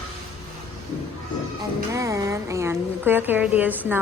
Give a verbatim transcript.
And then, ayan, Kuya Kerdy is now